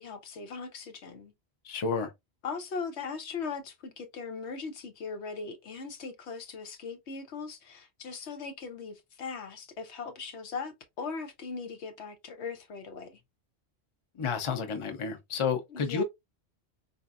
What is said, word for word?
help save oxygen. Sure. Also, the astronauts would get their emergency gear ready and stay close to escape vehicles just so they could leave fast if help shows up or if they need to get back to Earth right away. Nah, sounds like a nightmare. So, could Yeah. you